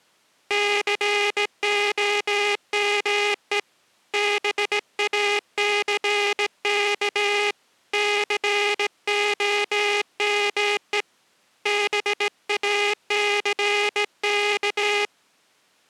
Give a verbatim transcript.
(no speech)